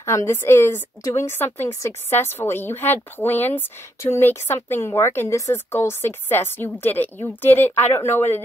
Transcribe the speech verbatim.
Um, this is doing something successfully. You had plans to make something work, and this is goal success. You did it. You did it. I don't know what it is.